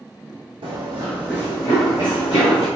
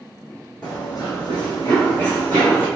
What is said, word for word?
(no speech)